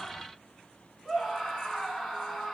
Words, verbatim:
(no speech)